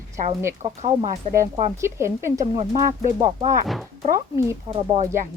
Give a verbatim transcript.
ชาวเน็ตก็เข้ามาแสดงความคิดเห็นเป็นจำนวนมากโดยบอกว่าเพราะมีพรบอย่าง